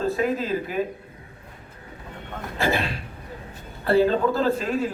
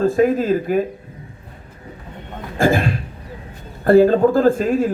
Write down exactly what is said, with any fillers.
ஒரு செய்தி இருக்கு. அது எங்களை பொறுத்தவரை செய்தி